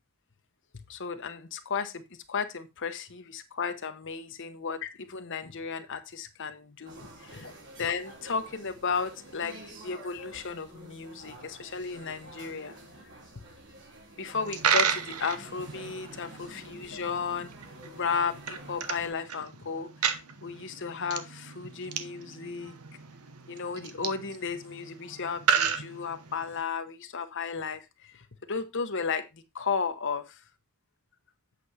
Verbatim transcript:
So and it's quite it's quite impressive. It's quite amazing what even Nigerian artists can do. Then talking about like the evolution of music, especially in Nigeria. Before we got to the Afrobeat, Afrofusion, rap, hip hop, high life and co, we used to have Fuji music, you know, the olden days music. We used to have Juju, Apala, we used to have high life. So those those were like the core of